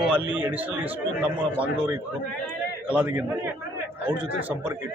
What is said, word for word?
ಅಲ್ಲಿ additional S P ನಮ್ಮ ಭಾಗದವರು ಇದ್ದರು ಕಲಾದಿಗಿಂದ ಅವ್ರ ಜೊತೆ ಸಂಪರ್ಕ ಇತ್ತು.